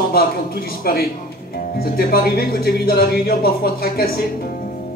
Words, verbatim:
Quand tout disparaît. Ça t'est pas arrivé que tu es venu dans la réunion parfois tracassé?